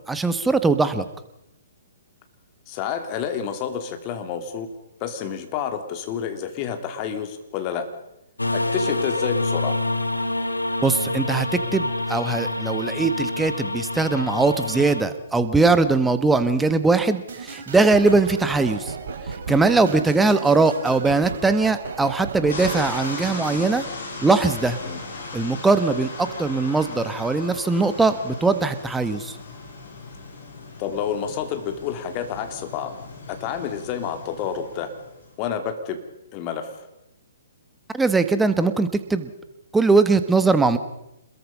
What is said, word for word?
عشان الصورة توضح لك. ساعات ألاقي مصادر شكلها موثوق بس مش بعرف بسهولة إذا فيها تحيز ولا لأ. أكتشف ده إزاي بسرعة؟ بص انت هتكتب او ه... لو لقيت الكاتب بيستخدم عواطف زيادة او بيعرض الموضوع من جانب واحد، ده غالبا فيه تحيز. كمان لو بيتجاهل آراء او بيانات تانية او حتى بيدافع عن جهة معينة، لاحظ ده. المقارنة بين اكتر من مصدر حوالين نفس النقطة بتوضح التحيز. طب لو المصادر بتقول حاجات عكس بعض، اتعامل ازاي مع التضارب ده وانا بكتب الملف؟ حاجة زي كده انت ممكن تكتب كل وجهة نظر مع